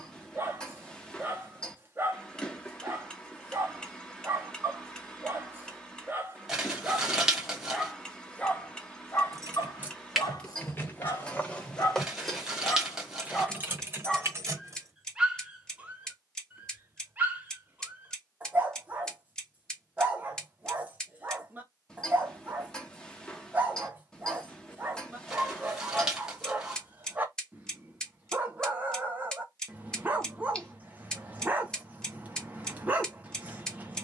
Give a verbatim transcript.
Woo!